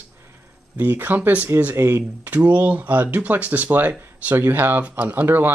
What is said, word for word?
The compass is a dual uh, duplex display, so you have an underline